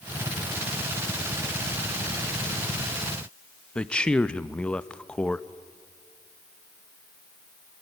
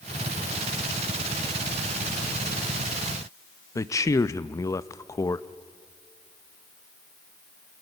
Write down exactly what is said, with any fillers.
They cheered him when he left the court.